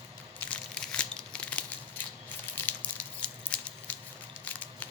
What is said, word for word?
(no speech)